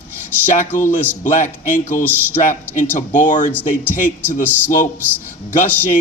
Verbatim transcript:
Shackleless black ankles strapped into boards they take to the slopes, gushing